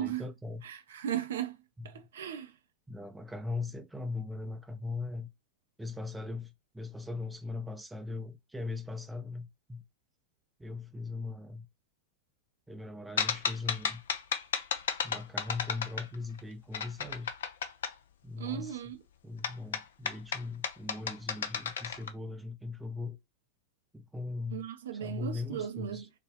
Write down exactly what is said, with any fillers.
Muito bom. Não, macarrão sempre é uma boa, né? Macarrão é. Mês passado, eu... mês passado, não, semana passada, eu... que é mês passado, né? Eu fiz uma. Eu e minha namorada, a gente fez um macarrão com brócolis e bacon ali, sabe? Nossa, Uhum. foi muito bom. E aí tinha um, um molhozinho de, de cebola junto que a gente jogou. Ficou um Nossa, é bem sabor bem gostoso mesmo. gostoso.